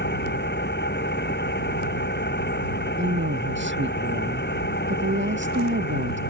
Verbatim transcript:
I know how sweet you are, but the last thing I want